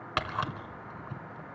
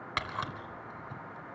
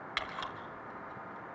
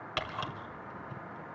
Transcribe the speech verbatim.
(no speech)